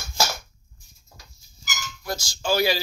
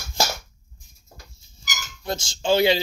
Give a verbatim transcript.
Which, oh yeah,